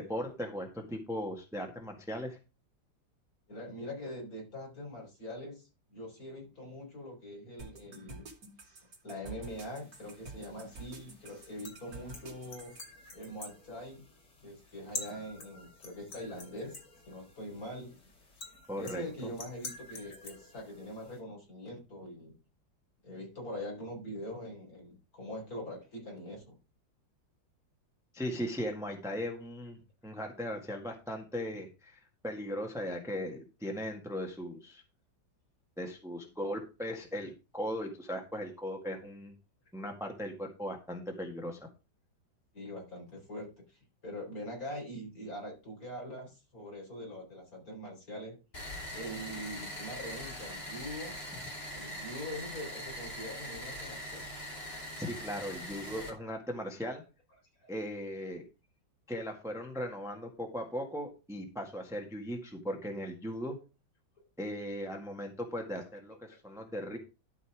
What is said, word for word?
deportes o estos tipos de artes marciales? Mira, mira que de, de estas artes marciales yo sí he visto mucho lo que es el, el, la M M A, creo que se llama así, creo que he visto mucho el Muay Thai, que es, que es allá en, en, creo que es tailandés, si no estoy mal. Correcto. Ese es el que yo más he visto que, que, o sea, que tiene más reconocimiento, y he visto por ahí algunos videos en, en cómo es que lo practican y eso. Sí, sí, sí, el Muay Thai es un, un arte marcial bastante peligrosa, ya que tiene dentro de sus, de sus golpes el codo, y tú sabes pues el codo que es un, una parte del cuerpo bastante peligrosa. Sí, bastante fuerte. Pero ven acá, y, y ahora tú que hablas sobre eso de, lo, de las artes marciales, el, una pregunta, ¿el judo, el judo es que se considera como un arte marcial? Sí, claro, el judo es un arte marcial eh, que la fueron renovando poco a poco y pasó a ser jiu-jitsu, porque en el judo, eh, al momento pues de hacer lo que son los derribos,